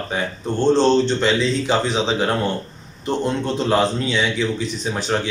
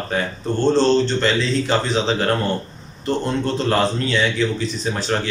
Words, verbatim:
है, तो वो लोग जो पहले ही काफ़ी ज़्यादा गर्म हो तो उनको तो लाजमी है कि वो किसी से मशवरा किया